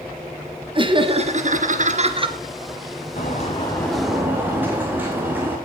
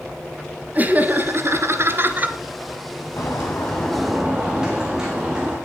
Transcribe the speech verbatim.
(no speech)